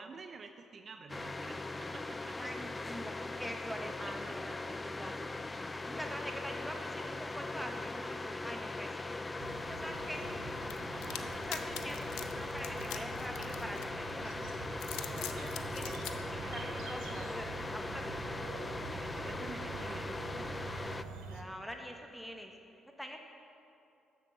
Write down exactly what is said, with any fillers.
hambre y a veces sin hambre. Ay, qué flores más. Muchas gracias, que te ayuda a conseguir un cuarto de algo. Ay, no sé. ¿Tú sabes qué? Estás durmiendo para que te vayas rápido para el momento. Tienes que estar en todo su lado. Ahora ni eso tienes. Está en el